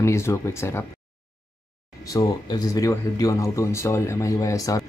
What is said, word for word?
Let me just do a quick setup. So if this video helped you on how to install M I U I S R